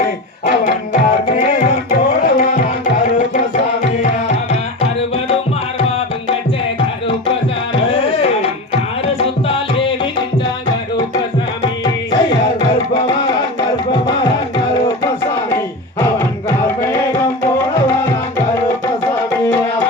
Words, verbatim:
அவன் கார்மேகம் போடவான் கருப்பசாமி அவன் அறுபது மார்பா வெங்கச்சே கருப்பசாமி ஆறு சுத்தால் ஏவி நின்றான் கருப்பசாமி கருப்பவான் கருப்பவான் கருப்பசாமி அவன் கார்மேகம்